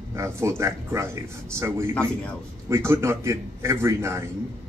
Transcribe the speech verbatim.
uh, for that grave. So we, we, we could not get every name